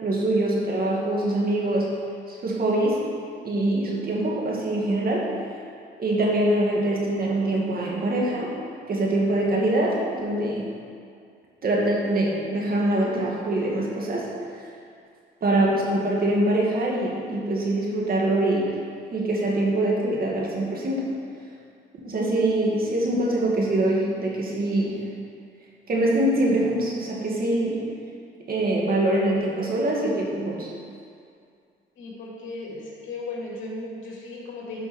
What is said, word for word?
lo suyo, su trabajo, sus amigos, sus hobbies y su tiempo así en general. Y también obviamente es tener un tiempo en pareja, que sea tiempo de calidad, donde traten de dejar a un lado el trabajo y demás cosas para pues compartir en pareja y, y pues sí disfrutarlo y, y que sea tiempo de calidad al cien por ciento. O sea, sí, sí es un consejo que sí doy, de que sí, que no estén siempre juntos, o sea, que sí eh, valoren el tiempo a solas y el tiempo juntos. Sí, porque es que, bueno, yo, en- yo sí, como te